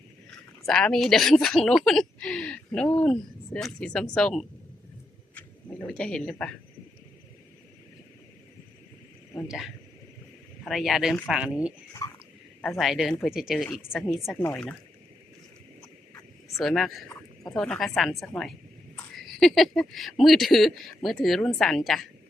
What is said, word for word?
สามีเดินฝั่งนู้นนู่นเสื้อสีส้มๆไม่รู้จะเห็นหรือเปล่านู่นจ้ะภรรยาเดินฝั่งนี้อาศัยเดินเพื่อจะเจออีกสักนิดสักหน่อยเนาะสวยมากขอโทษนะคะสั่นสักหน่อย มือถือมือถือรุ่นสั่นจ้ะ